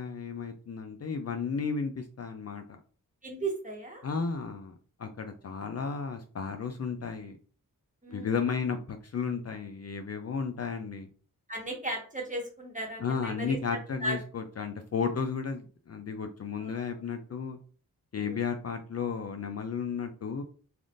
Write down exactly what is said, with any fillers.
ఏమైతుందంటే ఇవన్నీ వినిపిస్తాయన్నమాట. వినిపిస్తాయా? ఆ! అక్కడ చాలా స్పారోస్ ఉంటాయి. హ్మ్. వివిధమైన పక్షులుంటాయి. ఏవేవో ఉంటాయండి. అన్నీ క్యాప్చర్ చేసుకుంటారా? ఆ! అంటే అన్నీ మెమోరీస్ లాగా క్యాప్చర్ దాచి జేసుకోవచ్చు. అంటే ఫోటోస్ గూడా ఆహ్, దిగొచ్చు. ముందుగా హ్మ్. చెప్పినట్టు హ్మ్. 'కేబీఆర్' పాటలో నెమలులున్నట్టు